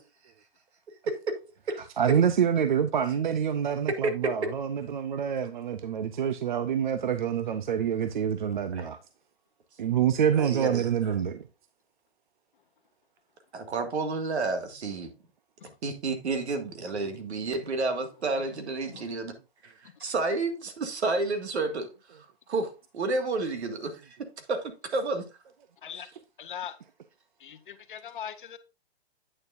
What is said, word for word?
അതിന്റെ സീനിട്ട് ഇത് പണ്ട് എനിക്ക് ഉണ്ടായിരുന്ന ക്ലബ്ബ്. അവിടെ വന്നിട്ട് നമ്മുടെ മറ്റേ മരിച്ചുപോയ ഷിഹാബുദ്ദീൻ മേത്തറൊക്കെ വന്ന് സംസാരിക്കുകയൊക്കെ ചെയ്തിട്ടുണ്ടായിരുന്ന ഈ ബ്ലൂസിയായിട്ടും ഒക്കെ വന്നിരുന്നിട്ടുണ്ട്. കുഴപ്പമൊന്നുമില്ല. സി എനിക്ക് അല്ല എനിക്ക് ബി ജെ പിയുടെ അവസ്ഥ ആലോചിച്ചിട്ട് എനിക്ക് ശരി വന്നു. സയൻസ് സൈലൻസ് ആയിട്ട് ഒരേപോലെ ഇരിക്കുന്നു.